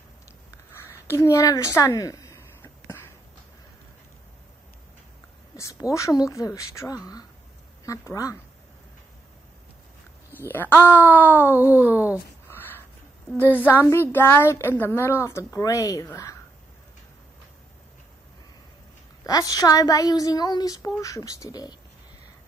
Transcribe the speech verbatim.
Give me another sun. The spore look very strong, huh? Not wrong. Yeah. Oh! The zombie died in the middle of the grave. Let's try by using only spore shrooms today.